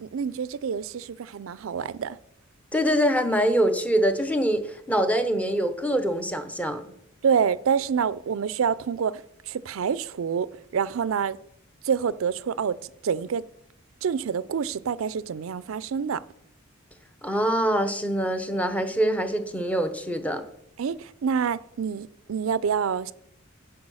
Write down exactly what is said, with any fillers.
那你觉得这个游戏是不是还蛮好玩的？对对对，还蛮有趣的，就是你脑袋里面有各种想象。对，但是呢，我们需要通过去排除，然后呢，最后得出哦，整一个正确的故事大概是怎么样发生的。啊，是呢是呢，还是还是挺有趣的。哎，那你你要不要